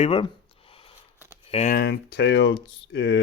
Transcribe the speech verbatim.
flavor. And tail uh,